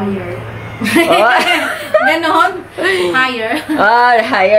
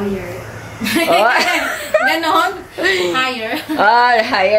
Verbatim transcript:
Higher. Oh. Ganon? Higher. Ah, higher.